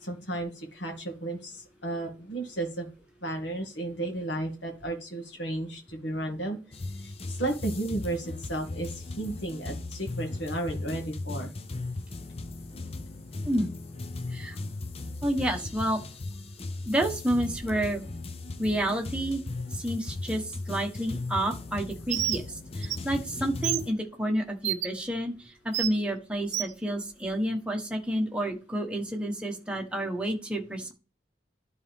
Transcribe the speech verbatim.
Sometimes you catch a glimpse, uh, glimpses of patterns in daily life that are too strange to be random. It's like the universe itself is hinting at secrets we aren't ready for. Hmm. Well, yes. Well, those moments where reality seems just slightly off are the creepiest. Like something in the corner of your vision, a familiar place that feels alien for a second, or coincidences that are way too precise.